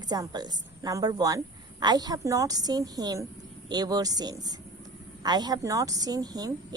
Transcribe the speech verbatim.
Examples. Number one, I have not seen him ever since. I have not seen him